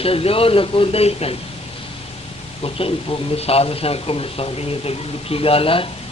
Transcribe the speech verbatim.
जो नकोदई कई कुछ मिसाल सां हिकु मिसाल ईअं त ॾुखी ॻाल्हि आहे।